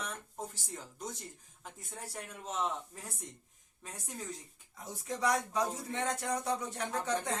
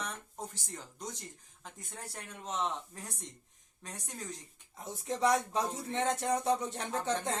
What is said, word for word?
Official, दो चीज। और तीसरा चैनल व मेहसी मेहसी म्यूजिक। उसके बाद बावजूद मेरा चैनल तो आप लोग जानते करते हैं।